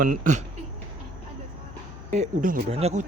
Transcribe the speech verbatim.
Eh, udah nggak berani aku